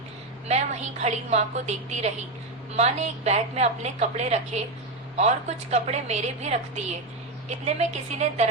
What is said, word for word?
मैं वहीं खड़ी माँ को देखती रही। माँ ने एक बैग में अपने कपड़े रखे और कुछ कपड़े मेरे भी रख दिए। इतने में किसी ने